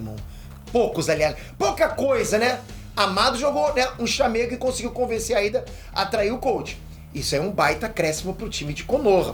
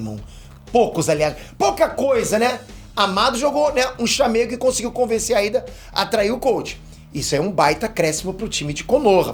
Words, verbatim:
Poucos, aliás. Pouca coisa, né? Amado jogou, né, um chamego e conseguiu convencer a Aida a trair o coach. Isso é um baita acréscimo pro time de Konoha.